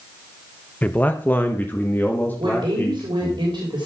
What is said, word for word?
A black line between the almost black piece. When ink went into the